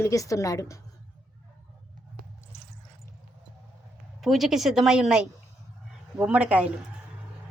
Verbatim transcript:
వెలిగిస్తున్నాడు. పూజకి సిద్ధమై ఉన్నాయి గుమ్మడికాయలు.